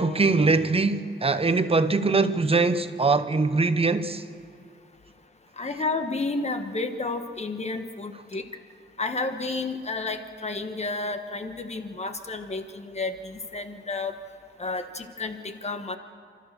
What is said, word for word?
Cooking lately? Uh, any particular cuisines or ingredients? I have been a bit of Indian food geek. I have been uh, like trying uh, trying to be master making a decent uh, uh, chicken tikka.